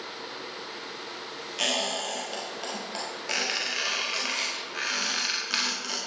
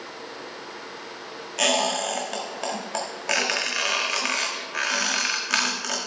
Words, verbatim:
(no speech)